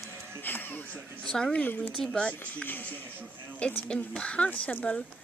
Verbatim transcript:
Sorry, Luigi, but it's impossible